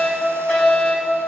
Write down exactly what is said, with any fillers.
(no speech)